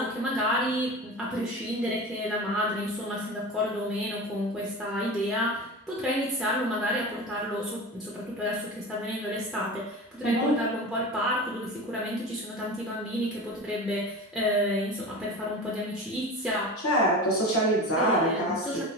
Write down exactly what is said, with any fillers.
che magari, a prescindere che la madre, insomma, sia d'accordo o meno con questa idea, potrei iniziarlo magari a portarlo, so- soprattutto adesso che sta avvenendo l'estate, potrei Mhm. portarlo un po' al parco dove sicuramente ci sono tanti bambini che potrebbe, eh, insomma, per fare un po' di amicizia, Certo, socializzare, e social- caspita.